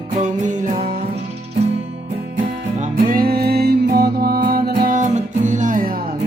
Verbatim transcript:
comme il a amei modo adra matila ya